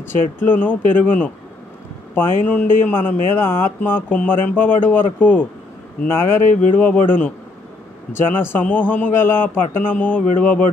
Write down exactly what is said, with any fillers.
చెట్లును పెరుగును. పైనుండి మన మీద ఆత్మ కుమ్మరింపబడు వరకు నగరి విడువబడును. జన సమూహము గల పట్టణము విడువబడు.